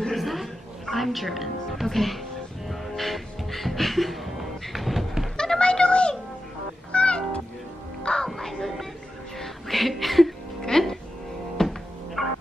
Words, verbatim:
What is that? I'm German. Okay. What am I doing? What? Oh my goodness. Okay. Good?